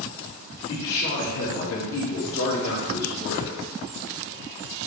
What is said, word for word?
He shot ahead like an eagle darting after his prey.